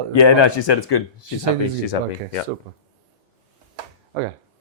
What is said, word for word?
Yeah, no, she said it's good. She's she happy. She's good. happy. Okay, yeah. Super. Okay.